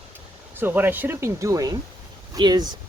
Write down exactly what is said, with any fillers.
So what I should have been doing is